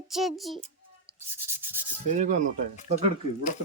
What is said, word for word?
തെങ്ങൊന്നുട്ടെ തൊക്കെടുക്ക് ഇവിടെ